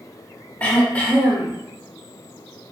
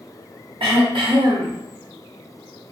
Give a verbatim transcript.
(no speech)